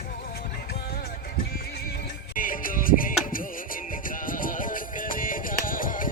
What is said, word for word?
(no speech)